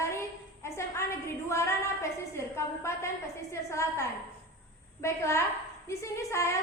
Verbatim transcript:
Dari S M A Negeri dua Ranah Pesisir, Kabupaten Pesisir Selatan. Baiklah, di sini saya